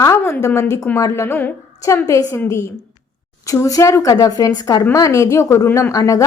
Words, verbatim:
ఆ వంద మంది కుమారులను చంపేసింది. చూశారు కదా ఫ్రెండ్స్, కర్మ అనేది ఒక రుణం అనగా